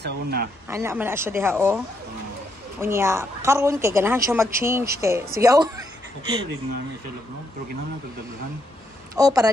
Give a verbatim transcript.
Sa una. Anak man na siya diha o. Hmm. Unya, karon kay ganahan siya mag-change kay. Siyaw. Okay rin nga na siya lang, no? Pero ginahan mo kagdaghan. Oh, para